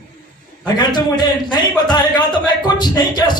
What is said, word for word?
अगर तू मुझे नहीं बताएगा तो मैं कुछ नहीं कह सकता।